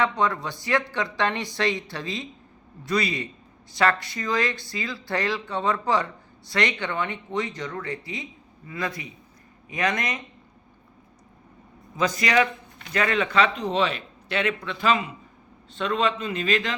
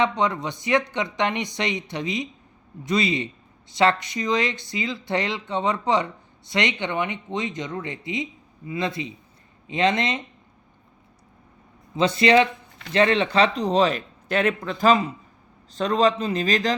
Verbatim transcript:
પર વસિયતકર્તાની સહી થવી જોઈએ. સાક્ષીઓએ સીલ થયેલ કવર પર સહી કરવાની કોઈ જરૂર રહેતી નથી. યાને વસિયત જ્યારે લખાતું હોય ત્યારે પ્રથમ શરૂઆતનું નિવેદન